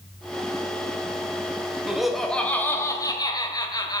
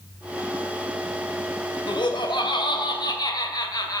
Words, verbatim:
(no speech)